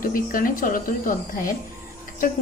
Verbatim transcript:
পদার্থবিজ্ঞানের চলতরিত অধ্যায়ের একটা